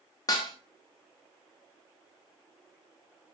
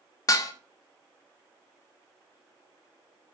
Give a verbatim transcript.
(no speech)